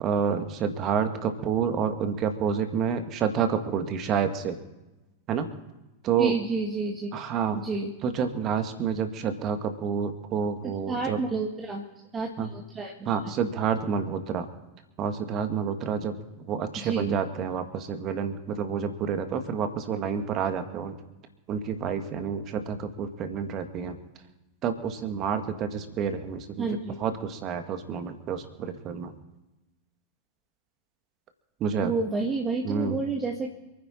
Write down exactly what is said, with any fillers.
अ, सिद्धार्थ कपूर और उनके अपोजिट में श्रद्धा कपूर थी शायद से, है ना? जी तो जी जी जी हाँ, जी। तो जब लास्ट में जब श्रद्धा कपूर को वो सिद्धार्थ जब मल्होत्रा, सिद्धार्थ हाँ मल्होत्रा है हाँ उसमें। सिद्धार्थ मल्होत्रा, और सिद्धार्थ मल्होत्रा जब वो अच्छे बन जी जाते हैं वापस से विलन, मतलब वो जब बुरे रहते हैं और फिर वापस वो लाइन पर आ जाते हैं, और उनकी वाइफ यानी श्रद्धा कपूर प्रेग्नेंट रहती हैं, तब उसे मार देता है जिस बेरहमी से, हाँ मुझे जी। बहुत गुस्सा आया था उस मोमेंट पे उस पूरी फिल्म में। मुझे तो वही वही तो मैं हम्म बोल रही हूँ, जैसे